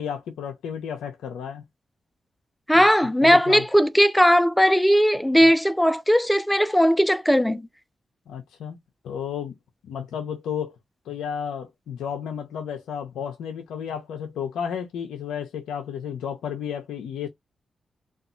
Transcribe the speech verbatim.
ये आपकी productivity affect कर रहा है। हाँ, मैं अपने मतलब खुद के काम पर ही देर से पहुंचती हूँ सिर्फ मेरे फोन के चक्कर में। अच्छा, तो मतलब तो तो या जॉब में मतलब ऐसा बॉस ने भी कभी आपको ऐसा टोका है कि इस वजह से क्या आप जैसे जॉब पर भी आप ये